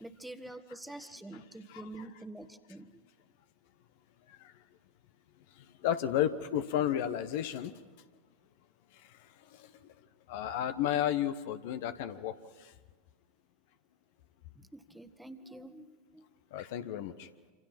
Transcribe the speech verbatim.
material possession to human connection. That's a very profound realization. Uh, I admire you for doing that kind of work. Okay, thank you. Uh, thank you very much.